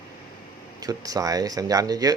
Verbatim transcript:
ชุดสายสัญญาณเยอะ